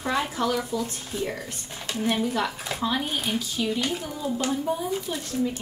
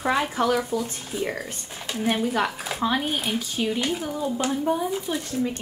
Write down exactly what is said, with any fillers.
Cry Colorful Tears. And then we got Connie and Cutie, the little bun buns, like she's making